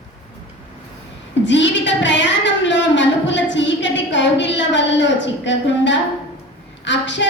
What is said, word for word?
జీవిత ప్రయాణంలో మలుపుల చీకటి కౌగిళ్ళ వలలో చిక్కకుండా అక్షర